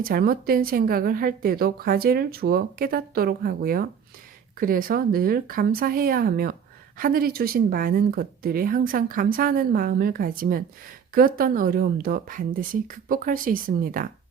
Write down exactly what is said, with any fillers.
잘못된 생각을 할 때도 과제를 주어 깨닫도록 하고요. 그래서 늘 감사해야 하며 하늘이 주신 많은 것들에 항상 감사하는 마음을 가지면 그 어떤 어려움도 반드시 극복할 수 있습니다.